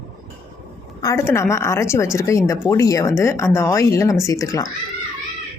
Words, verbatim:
அடுத்து நாம் அரைச்சி வச்சுருக்க இந்த பொடியை வந்து அந்த ஆயிலில் நம்ம சேர்த்துக்கலாம்.